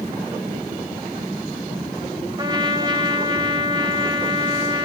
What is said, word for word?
(no speech)